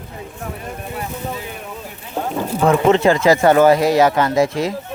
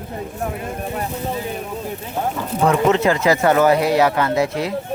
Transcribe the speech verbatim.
भरपूर चर्चा चालू आहे या कांद्याची.